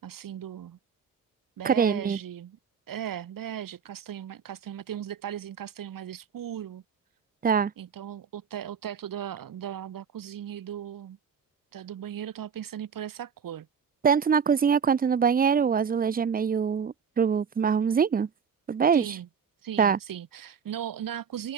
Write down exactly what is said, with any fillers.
assim, do Creme. bege. É, bege, castanho, ma- castanho, mas tem uns detalhes em castanho mais escuro. Tá. Então, o, te- o teto da, da, da cozinha e do, da- do banheiro eu tava pensando em pôr essa cor. Tanto na cozinha quanto no banheiro, o azulejo é meio pro, pro marronzinho? Pro bege? Sim, sim, Tá. sim. No, na cozinha